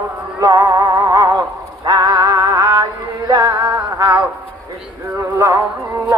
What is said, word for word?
Allah, la ilaha illallah.